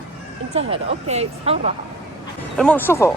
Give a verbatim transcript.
انتهى. اوكي سنروح. المهم شوفوا